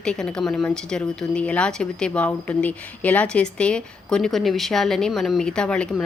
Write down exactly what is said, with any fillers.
అయితే కనుక మన మంచి జరుగుతుంది, ఎలా చెబితే బాగుంటుంది, ఎలా చేస్తే కొన్ని కొన్ని విషయాలని మనం మిగతా వాళ్ళకి